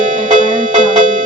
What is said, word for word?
and iron probably